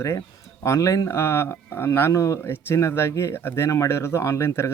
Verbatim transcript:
ಅಂದರೆ ಆನ್ಲೈನ್ ನಾನು ಹೆಚ್ಚಿನದಾಗಿ ಅಧ್ಯಯನ ಮಾಡಿರೋದು ಆನ್ಲೈನ್ ತರಗತಿ